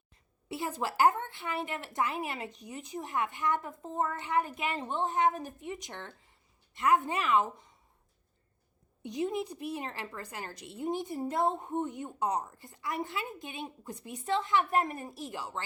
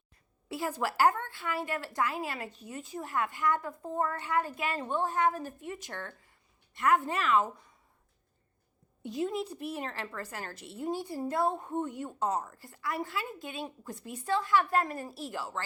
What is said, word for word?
Because whatever kind of dynamic you two have had before, had again, will have in the future, have now, you need to be in your Empress energy. You need to know who you are. Because I'm kind of getting, because we still have them in an ego, right?